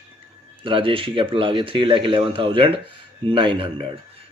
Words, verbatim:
राजेश की कैपिटल आ गई three lakh eleven thousand nine hundred.